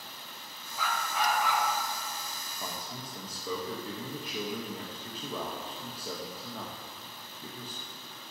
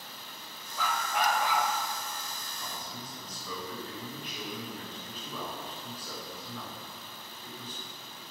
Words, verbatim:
Constance then spoke of giving the children the extra two hours from seven to nine. It was